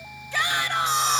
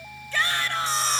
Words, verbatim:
Get him!